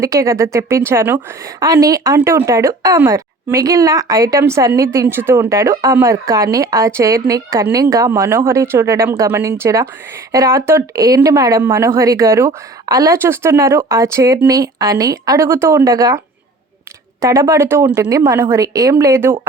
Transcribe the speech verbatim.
అందుకే కదా తెప్పించాను అని అంటూ ఉంటాడు అమర్. మిగిలిన ఐటమ్స్ అన్నీ దించుతూ ఉంటాడు అమర్. కానీ ఆ చైర్ని కన్నింగా మనోహరి చూడడం గమనించిన రాథోడ్, ఏంటి మేడం మనోహరి గారు అలా చూస్తున్నారు ఆ చైర్ని అని అడుగుతూ ఉండగా తడబడుతూ ఉంటుంది మనోహరి. ఏం లేదు